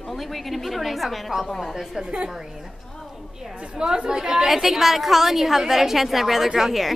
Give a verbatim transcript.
Only way you're gonna meet a nice man at the ball. People don't have a problem with this because it's Marine. I think Matt and Colin, you have a better chance than every other girl here.